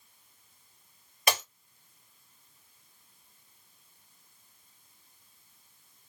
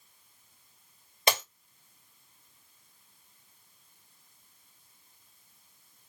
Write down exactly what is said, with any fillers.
(no speech)